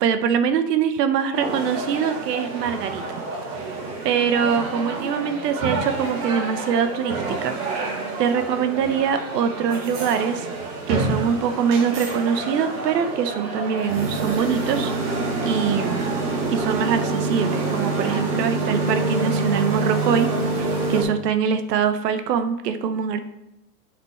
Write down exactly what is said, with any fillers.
Bueno, por lo menos tienes lo más reconocido que es Margarita. Pero como últimamente se ha hecho como que demasiado turística, te recomendaría otros lugares que son un poco menos reconocidos, pero que son también son bonitos y, y son más accesibles. Como por ejemplo está el Parque Nacional Morrocoy, que eso está en el estado Falcón, que es como un